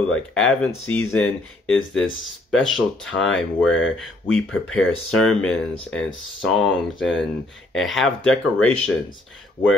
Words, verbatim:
Like Advent season is this special time where we prepare sermons and songs and and have decorations where